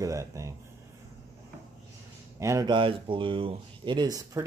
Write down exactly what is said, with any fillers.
Look at that thing. Anodized blue. It is pretty